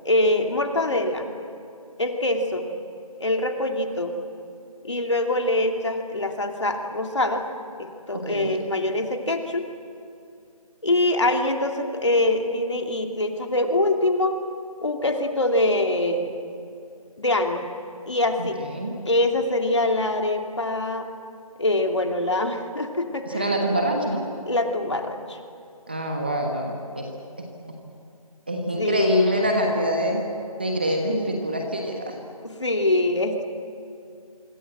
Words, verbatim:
eh, mortadela, el queso, el repollito y luego le echas la salsa rosada, esto, okay. eh, mayonesa, ketchup, y ahí entonces eh, viene y le echas de último un quesito de, de año y así. Okay. Esa sería la arepa, eh, bueno, la... ¿Será la tumbarrancho? La tumbarrancho. Ah, wow. Es, es increíble sí. la cantidad de, de ingredientes y frituras que lleva. Sí, es